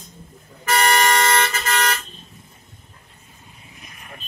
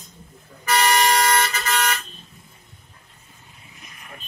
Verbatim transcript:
(no speech)